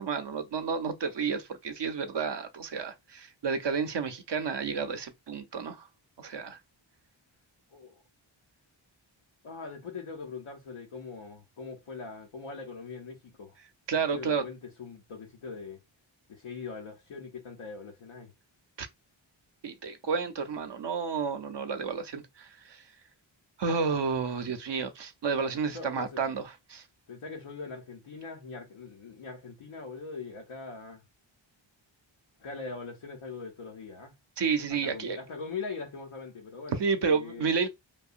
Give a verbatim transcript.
Mano, no, no, no, no te rías, porque sí es verdad, o sea, la decadencia mexicana ha llegado a ese punto, ¿no? O sea, Oh. Ah, después te tengo que preguntar sobre cómo, cómo fue la, cómo va la economía en México. claro, Quiero que me claro. cuentes un toquecito de, de si hay devaluación y qué tanta devaluación hay. Y te cuento, hermano, no, no, no, la devaluación. Oh, Dios mío, la devaluación se está Yo, pensé, matando. pensá que yo vivo en Argentina, ni, Ar- ni Argentina, boludo, y acá, acá la devaluación es algo de todos los días, ¿ah? Sí, sí, sí, Hasta aquí, con, aquí. hasta con Milei, lastimosamente, pero bueno, Sí, pero eh, Milei